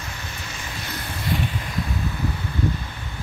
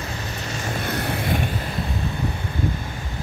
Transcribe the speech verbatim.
(no speech)